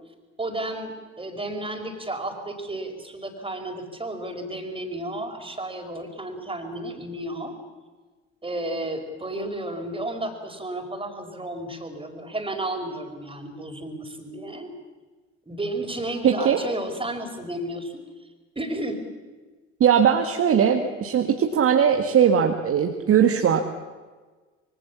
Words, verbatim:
O dem e, demlendikçe alttaki suda kaynadıkça o böyle demleniyor. Aşağıya doğru kendi kendine iniyor. Ee, bayılıyorum. Bir on dakika sonra falan hazır olmuş oluyor. Böyle hemen almıyorum yani bozulmasın diye. Benim için en güzel Peki. çay o. Sen nasıl demliyorsun? Ya ben şöyle, şimdi iki tane şey var, e, görüş var.